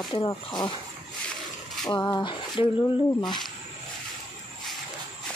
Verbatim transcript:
Tela kha wa de lu lu ma